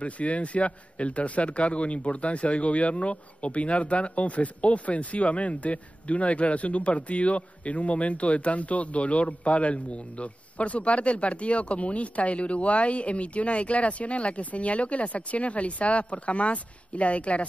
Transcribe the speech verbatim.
presidencia, el tercer cargo en importancia del gobierno, opinar tan ofensivamente de una declaración de un partido en un momento de tanto dolor para el mundo. Por su parte, el Partido Comunista del Uruguay emitió una declaración en la que señaló que las acciones realizadas por Hamás y la declaración